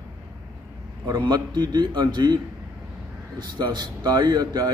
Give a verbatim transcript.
और मत्ती दी अंजील उसका सताई अध्याय